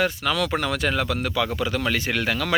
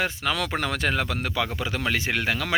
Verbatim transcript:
நம்ம இப்போ நம்ம சேனலில் வந்து பார்க்க போகிறது மல்லி சீரியல் தாங்க.